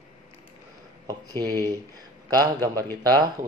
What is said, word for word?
Oke, maka gambar kita